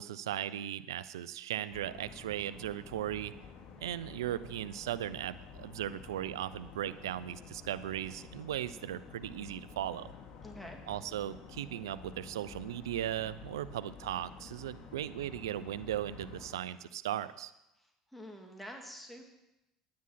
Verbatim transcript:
Society, NASA's Chandra X-ray Observatory, and European Southern Observatory often break down these discoveries in ways that are pretty easy to follow. Okay. Also, keeping up with their social media or public talks is a great way to get a window into the science of stars. Hmm, that's super